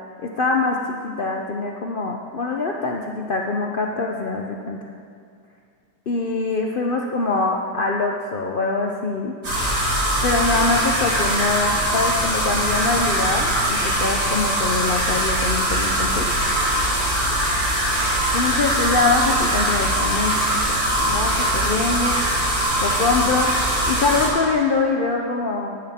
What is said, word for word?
Estaba más chiquita, tenía como, bueno, no era tan chiquita, como catorce, haz de cuenta. Y fuimos como al Oxxo o algo así. Pero nada más se tocó, ¿sabes? Como ya me iban a ayudar y te quedas como sobre la calle con un poquito de eso. Entonces ya vamos a quitar de eso. Vamos a corriendo, lo compro y salgo corriendo y veo como